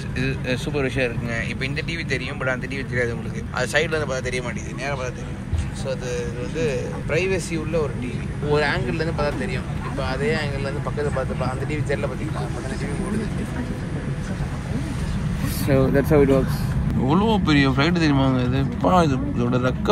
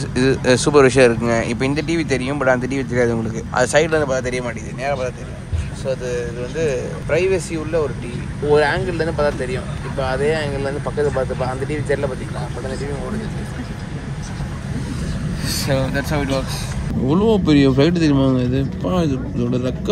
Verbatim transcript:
இது சூப்பர் விஷயம் இருக்குங்க. இப்போ இந்த டிவி தெரியும், பட் அந்த டிவி தெரியாது உங்களுக்கு. அது சைடில் வந்து பார்த்தா தெரிய மாட்டேங்குது, நேராக பார்த்தா தெரியும். ஸோ அது இது வந்து ப்ரைவசி உள்ள ஒரு டிவி. ஒரு ஆங்கிள்லேருந்து பார்த்தா தெரியும். இப்போ அதே ஆங்கிள்லேருந்து பக்கத்தில் பார்த்து அந்த டிவி தெரியல பார்த்திங்கன்னா பக்கத்தில் டிவி ஓடுது. So that's how it works. எவ்வளோ பெரிய ஃப்ளைட்டு தெரியுமா இது? இது இதோட ரெக்க